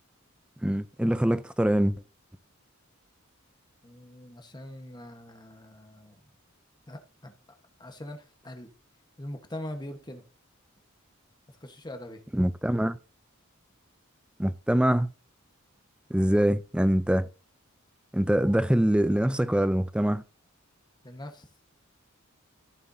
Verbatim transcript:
مم. ايه اللي خلاك تختار علم؟ مم، عشان آه، عشان ال- المجتمع بيقول كده، ما تخشش ادبي. مجتمع. مجتمع. ازاي يعني انت انت هو داخل ل- لنفسك ولا للمجتمع؟ النفس.